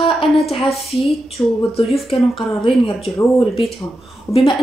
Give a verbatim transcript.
أنا تعافيت والضيوف كانوا مقررين يرجعوا لبيتهم، وبما